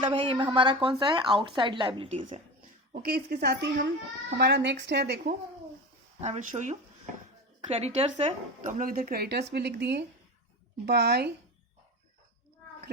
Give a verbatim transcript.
मतलब है ये हमारा कौन सा है, आउटसाइड लायबिलिटीज है। ओके, इसके साथ ही हम हमारा नेक्स्ट है, देखो I will show you, creditors है। तो हम लोग इधर क्रेडिटर्स भी लिख दिए, बाय